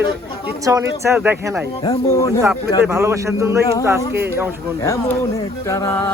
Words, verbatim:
ইচ্ছা অনিচ্ছা দেখে নাই, আপনাদের ভালোবাসার জন্যই কিন্তু আজকে অংশগ্রহণ।